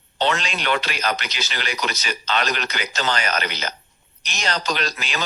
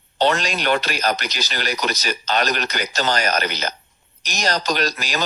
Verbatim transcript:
Online lottery ആപ്ലിക്കേഷനുകളെ കുറിച്ച് ആളുകൾക്ക് വ്യക്തമായ അറിവില്ല. ഈ ആപ്പുകൾ നിയമ